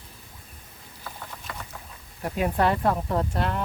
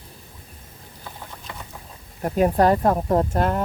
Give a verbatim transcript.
ตะเพียนซ้ายสองตัวจ้า